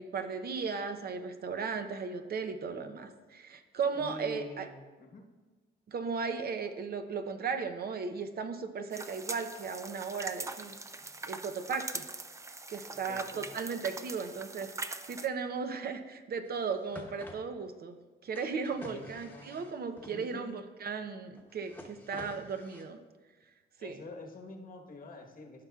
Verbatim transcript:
un par de días, hay restaurantes, hay hotel y todo lo demás. Como, eh, a- Y, ujú, como hay eh, lo, lo contrario, ¿no? Eh, Y estamos súper cerca, igual que a una hora de aquí, el Cotopaxi, que ok, está totalmente activo. Entonces, sí tenemos de todo, como para todo gusto. ¿Quieres ir a un volcán activo como quieres ir a un volcán que, que está dormido? Sí. eso, eso mismo te iba a decir, que